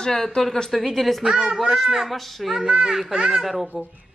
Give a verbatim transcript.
Же только что видели снегоуборочные машины, выехали на дорогу.